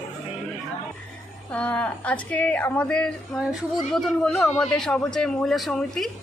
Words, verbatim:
আজকে আমাদের শুভ উদ্বোধন হলো আমাদের সর্বোচ্চ মহিলা সমিতি